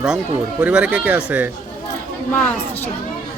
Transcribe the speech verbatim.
রংপুর। পরিবারে কে কে আছে? মা আছে।